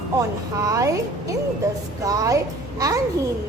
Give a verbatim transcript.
on high in the sky, and he